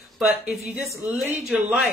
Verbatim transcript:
But if you just lead your life